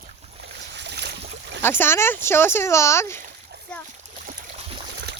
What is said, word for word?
Oksana, show us your log. So,